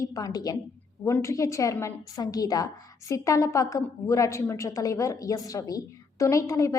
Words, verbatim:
பாண்டியன், ஒன்றிய சேர்மன் சங்கீதா, சித்தாலப்பாக்கம் ஊராட்சி மன்ற தலைவர் எஸ் ரவி, துணைத் தலைவர்